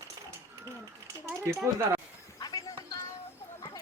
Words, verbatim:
टिपून जरा